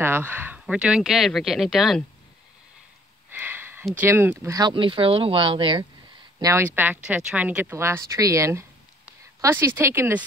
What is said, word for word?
So we're doing good. We're getting it done. Jim helped me for a little while there. Now he's back to trying to get the last tree in. Plus he's taking this